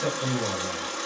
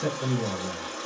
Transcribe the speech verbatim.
Second warning.